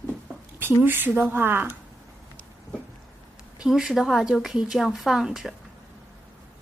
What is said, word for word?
平时的话，平时的话就可以这样放着。